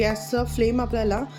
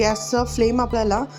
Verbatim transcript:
गॅसचा फ्लेम आपल्याला